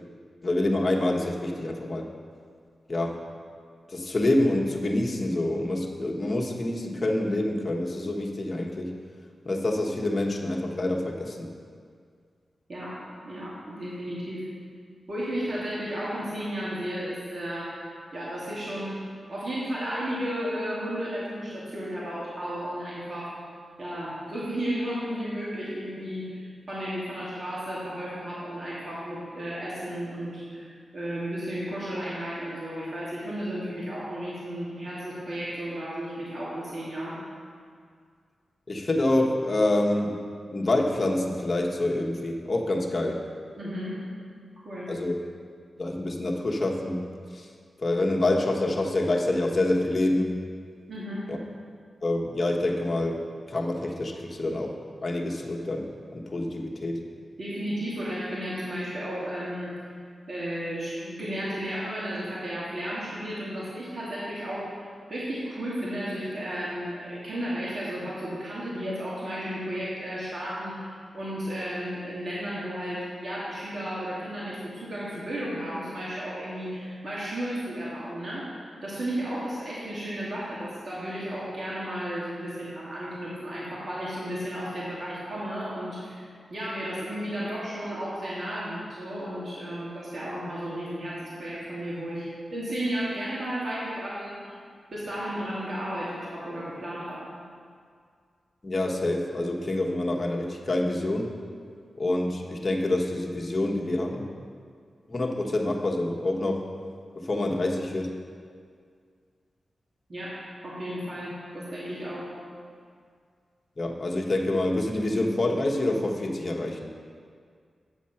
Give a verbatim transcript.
Weil wir leben nur einmal, ist jetzt wichtig, einfach mal, ja, das zu leben und zu genießen. So. Und man muss genießen können und leben können. Das ist so wichtig eigentlich. Und das ist das, was viele Menschen einfach leider vergessen. Ja, ja, definitiv. Wo ich mich tatsächlich auch in zehn Jahren sehe, ist, äh, ja, dass ich schon auf jeden Fall einige äh, Hunderettungsstationen erbaut habe und einfach ja, so vielen Hunden wie möglich irgendwie von, den, von der Straße verholfen habe und einfach mit äh, Essen und äh, ein bisschen Kuscheleinheit und so. Ich weiß nicht, Hunde sind für mich auch ein riesen Herzensprojekt und da sehe ich mich auch in zehn Jahren. Ich finde auch ähm, ein Waldpflanzen vielleicht so irgendwie auch ganz geil. Mhm. Cool. Also da ein bisschen Natur schaffen. Weil wenn du einen Wald schaffst, dann schaffst du ja gleichzeitig auch sehr, sehr viel Leben. Mhm. Ja. Ähm, ja, ich denke mal, karmatechnisch kriegst du dann auch einiges zurück dann an Positivität. Definitiv, oder ich bin ja zum Beispiel auch ähm, äh, gelernte Lehrerin, also ich habe ja auch Lehramt studiert und was ich tatsächlich auch richtig cool finde, also ich ähm, kenne da welche, also habe so Bekannte, die jetzt auch zum Beispiel ein Projekt äh, starten und ähm, in Ländern, wo halt ja, die Schüler oder Kinder nicht so Zugang zur Bildung haben, zum Beispiel auch irgendwie mal Schulen zu erbauen, ne? Das finde ich auch, ist echt eine schöne Sache. Das, da würde ich auch gerne mal so ein bisschen dran anknüpfen, einfach weil ich so ein bisschen aus dem Bereich komme und ja, mir das irgendwie dann doch schon auch sehr nahe liegt. So. Und ähm, das wäre auch nochmal so ein riesen Herzensprojekt von mir, wo ich in zehn Jahren gerne mal weiter dran, bis dahin dran gearbeitet habe oder geplant habe. Ja, safe. Also klingt auf immer nach einer richtig geilen Vision. Und ich denke, dass diese Vision, die wir haben, hundert Prozent machbar sind. Auch noch, bevor man dreißig wird. Ja, auf jeden Fall. Das denke ich auch. Ja, also ich denke mal, wir sind die Vision vor dreißig oder vor vierzig erreichen?